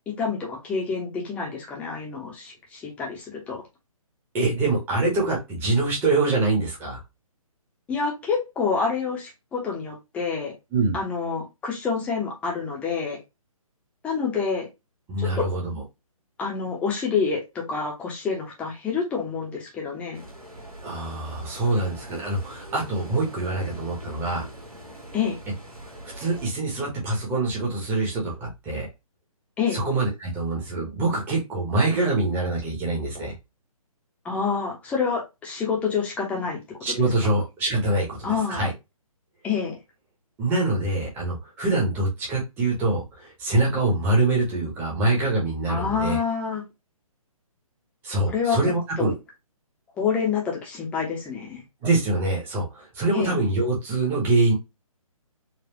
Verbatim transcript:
痛みとか軽減できないですかね、ああいうのをし敷いたりすると。え、でもあれとかって地の人用じゃないんですか？いや、結構あれを敷くことによって、うん。あの、クッション性もあるので、なので、ちょっなると、ほど。あの、お尻へとか腰への負担減ると思うんですけどね。ああ、そうなんですかね。あの、あともう一個言わなきゃと思ったのが、ええ、え、普通椅子に座ってパソコンの仕事する人とかって、ええ。そこまでないと思うんですけど、僕結構前かがみにならなきゃいけないんですね。ああ、それは仕事上仕方ないってこと仕ですか？事上仕方ないことです。はああ、い。ええ。なので、あの、普段どっちかっていうと、背中を丸めるというか、前かがみになるんで、ああ、それそう、それはちょっとも多分高齢になった時心配ですね。ですよね。そう、それも多ええ。分腰痛の原因